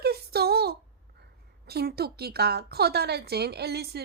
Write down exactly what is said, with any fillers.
못하겠어. 긴 토끼가 커다래진 앨리스를